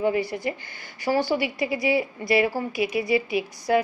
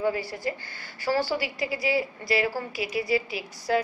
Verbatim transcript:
ভাবে এসেছে সমস্ত দিক থেকে যে যেরকম কেকে যে টেক্সচার